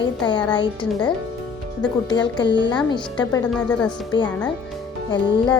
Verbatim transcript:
തയ്യാറായിട്ടുണ്ട്. ഇത് കുട്ടികൾക്കെല്ലാം ഇഷ്ടപ്പെടുന്ന ഒരു റെസിപ്പിയാണ്. എല്ലാ